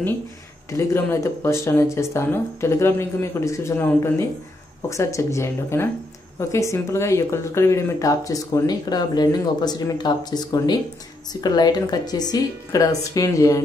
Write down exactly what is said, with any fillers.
టెలిగ్రామ్లో అయితే పోస్ట్ అనేది చేస్తాను. టెలిగ్రామ్ లింక్ మీకు డిస్క్రిప్షన్లో ఉంటుంది, ఒకసారి చెక్ చేయండి. ఓకేనా? ఓకే, సింపుల్గా ఈ యొక్క లిరికల్ వీడియో మీరు టాప్ చేసుకోండి. ఇక్కడ బ్లెండింగ్ ఆపోజిట్ మీరు టాప్ చేసుకోండి. సో ఇక్కడ లైట్ అని కట్ చేసి ఇక్కడ స్క్రీన్ చేయండి.